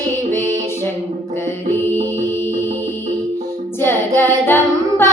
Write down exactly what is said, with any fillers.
Shive शङ्करी Jagdamba.